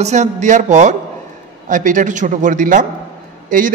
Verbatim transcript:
দেওয়ার পর আমি এটা একটু ছোট করে দিলাম। এই